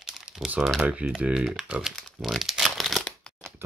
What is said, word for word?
Also, I hope you do uh, like